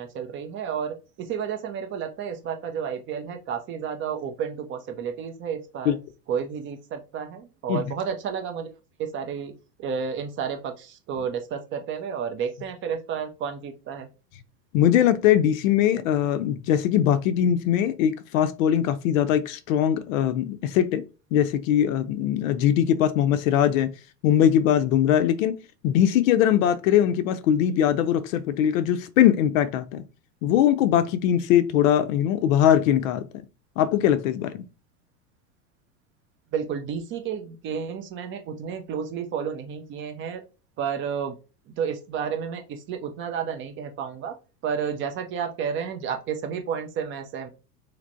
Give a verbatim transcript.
चल रही है और इसी वजह से मेरे को लगता है इस बार का जो आईपीएल है काफी ज्यादा ओपन टू पॉसिबिलिटीज है। इस बार कोई भी जीत सकता है और बहुत अच्छा लगा मुझे ये सारे इन सारे पक्ष को डिस्कस करते हुए और देखते हैं फिर इस बार कौन जीतता है। मुझे लगता है डीसी में जैसे कि बाकी टीम्स में एक फास्ट बॉलिंग काफ़ी ज़्यादा एक स्ट्रॉन्ग एसेट है, जैसे कि जीटी के पास मोहम्मद सिराज है, मुंबई के पास बुमराह है, लेकिन डीसी की अगर हम बात करें उनके पास कुलदीप यादव और अक्षर पटेल का जो स्पिन इम्पैक्ट आता है वो उनको बाकी टीम से थोड़ा यू नो उभार के निकालता है। आपको क्या लगता है इस बारे में? बिल्कुल, डीसी के गेम्स मैंने उतने क्लोजली फॉलो नहीं किए हैं पर तो इस बारे में मैं इसलिए उतना ज़्यादा नहीं कह पाऊंगा, पर जैसा कि आप कह रहे हैं आपके सभी पॉइंट से मैं सहमत